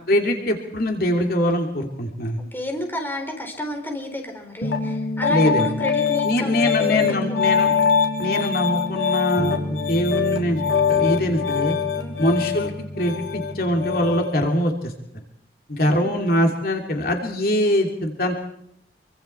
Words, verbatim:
Credit ఎప్పుడు నేను దేవుడికి ఇవ్వాలని కోరుకుంటున్నాను. ఓకే. ఎందుకలా? అంటే కష్టమంతా నీదే కదా మరి. అలాంటప్పుడు లేదండి. క్రెడిట్ నీ నీకు నేను కంప్లీట్‌గా నేను నమ్ నేను నేను నమ్ముకున్న దేవుడిని నేను ఏదైనా సరే హ్మ్. మనుషులకి క్రెడిట్ ఇచ్చామంటే వాళ్ళలో గర్వం వచ్చేస్తదండి. గర్వం నాశనానికి అది ఏ సిద్ధాంతం